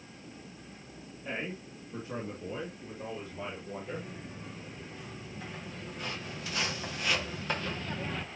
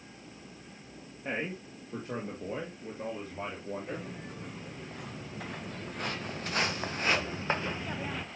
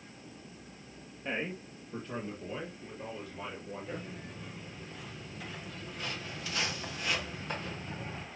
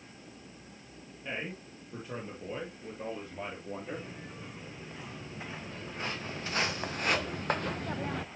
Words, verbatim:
Hey, returned the boy, with all his might of wonder.